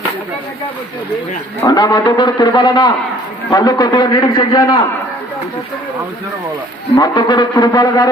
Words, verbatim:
అన్నా మద్దూరు తిరుపాలన్నా పళ్ళు కొద్దిగా నీటికి చెక్ చేయనా మద్దూరు తిరుపాల గారు